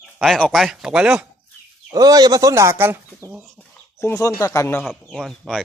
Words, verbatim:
ไปออกไปออกไปเร็วเอ้ยอย่ามาส้นด่ากันคุ้มส้นตะกันนะครับงอนหน่อย